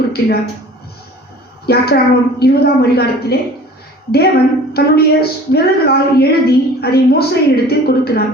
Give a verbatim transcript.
பృథ్వీరాஜ். யாத்ராகமம் இருபதாம் அதிகாரத்திலே தேவன் தன்னுடைய விரல்களால் எழுதி அதை மோசேயிடத்தில் கொடுக்கிறார்.